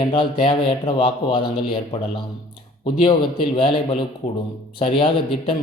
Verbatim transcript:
என்றால் தேவையற்ற வாக்குவாதங்கள் ஏற்படலாம். உத்தியோகத்தில் வேலை பளு கூடும். சரியாக திட்டம்